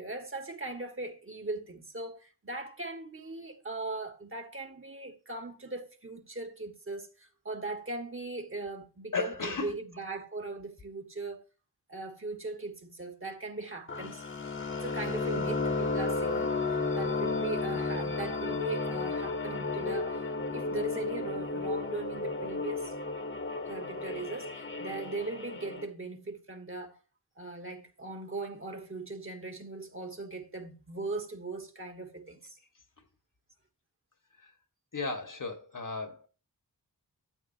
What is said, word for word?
uh, such a kind of a evil thing. So that can be uh, that can be come to the future kids, or that can be uh, become a very bad for our the future uh, future kids itself. That can be happens. It's a kind of a myth people are saying that will be uh, ha- that will be uh, happening to the, if there is any wrong- wrongdoing in the previous uh, terrorism, that they will be get the benefit from the uh, like ongoing, or a future generation will also get the worst worst kind of a things. Yeah, sure. Uh,